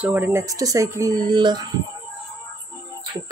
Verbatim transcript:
So what next cycle